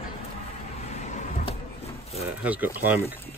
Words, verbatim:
Uh, it has got climate